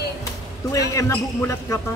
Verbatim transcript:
two A M na bu mulat ka pa.